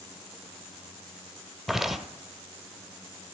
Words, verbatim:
(no speech)